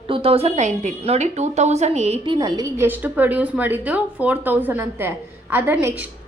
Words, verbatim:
Two thousand nineteen ನೋಡಿ. Two thousand ಏಯ್ಟೀನಲ್ಲಿ ಎಷ್ಟು produce ಮಾಡಿದ್ದು ಫೋರ್ ತೌಸಂಡ್ ಅಂತೆ. ಅದೇ ನೆಕ್ಸ್ಟ್